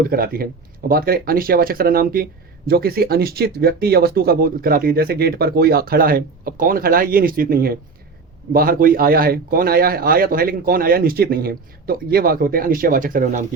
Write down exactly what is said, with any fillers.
कराती है। और बात करें अनिश्चयवाचक सर्वनाम की, जो किसी अनिश्चित व्यक्ति या वस्तु का बोध कराती है। जैसे गेट पर कोई खड़ा है, अब कौन खड़ा है ये निश्चित नहीं है, बाहर कोई आया है, कौन आया है, आया तो है लेकिन कौन आया निश्चित नहीं है, तो ये वाक्य होते हैं अनिश्चयवाचक सर्वनाम की।